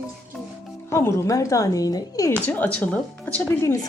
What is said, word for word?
Hamuru merdaneyle iyice açalım. Açabildiğimiz